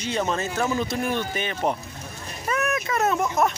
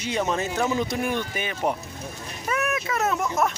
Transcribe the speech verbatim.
Dia, mano, entramos no túnel do tempo, ó. É, caramba, ó.